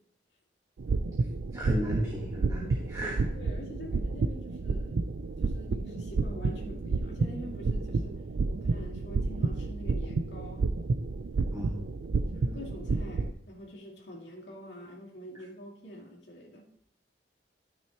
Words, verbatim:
很难评，很难评。对，而且在可能那边就是就是饮食习惯完全不一样，而且那边不是就是我看说经常吃那个年糕，啊，就是各种菜，然后就是炒年糕啊，然后什么年糕片啊之类的。